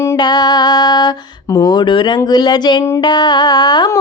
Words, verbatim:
మూడు రంగుల జెండా